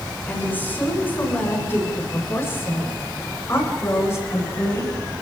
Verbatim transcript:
And as soon as the lad gives the proper scent, up rose a great